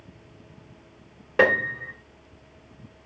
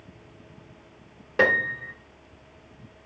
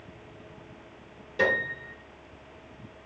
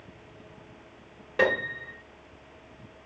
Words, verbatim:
(no speech)